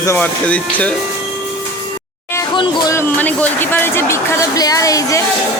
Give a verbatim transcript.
আটকে দিচ্ছে এখন গোল মানে গোলকিপারের যে বিখ্যাত প্লেয়ার এই যে